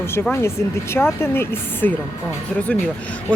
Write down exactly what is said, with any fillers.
Вживання з індичатини із сиром. О, зрозуміло.